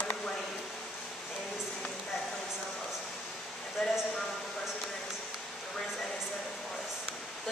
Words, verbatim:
Uruguay en listening back for yourself also. And let us run for perseverance. The rest, as I said before us.